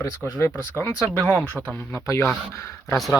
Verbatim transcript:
виприскувач, виприскав. Ну це ж бігом, що там на паях раз-раз.